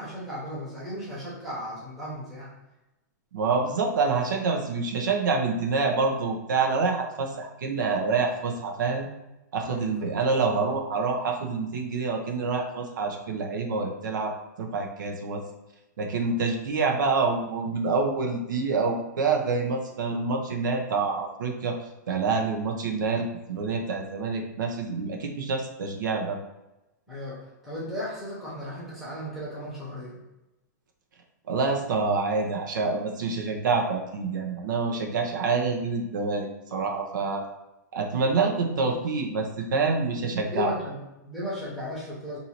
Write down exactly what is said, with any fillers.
هاشجع الدوري، بس اكيد مش هشجع صن داونز يعني. ما هو بالظبط انا هشجع، بس مش هشجع بانتماء برضه وبتاع، انا رايح اتفسح كأني رايح فسحه فاهم. اخد الم... انا لو هروح هروح اخد ال ميتين جنيه وكأني رايح فسحه اشوف اللعيبه وهي بتلعب ترفع الكاس وبس. لكن تشجيع بقى ومن اول دقيقه وبتاع، زي مثلا الماتش النهائي بتاع افريقيا بتاع الاهلي والماتش النهائي الكونفدراليه بتاع الزمالك، نفس ال... اكيد مش نفس التشجيع ده. ايوه، طب انت ايه احساسك واحنا رايحين كاس العالم كده كمان شهرين؟ والله يا اسطى عادي، عشان بس مش هشجعكم اكيد يعني، انا ما بشجعش حاجه غير الزمالك بصراحه، فاتمنى لكم التوفيق بس فاهم مش ليه ما هشجعكم. ليه ما شجعناش في البطوله